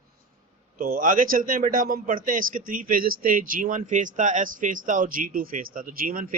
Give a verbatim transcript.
तो आगे चलते हैं बेटा, हम हम पढ़ते हैं इसके थ्री फेजेस थे, जी वन फेज था, एस फेज था और जी टू फेज था। तो जी वन